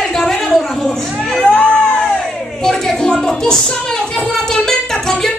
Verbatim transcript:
Porque cuando tú sabes lo que es una tormenta, también